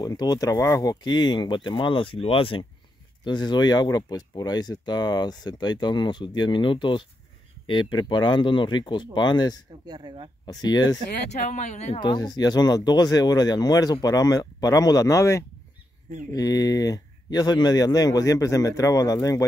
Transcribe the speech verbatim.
en todo trabajo aquí en Guatemala si lo hacen. Entonces hoy Aura pues por ahí se está sentadita unos sus diez minutos eh, preparando unos ricos panes. Así es. Entonces ya son las doce horas de almuerzo, paramos, paramos la nave y ya soy media lengua, siempre se me traba la lengua.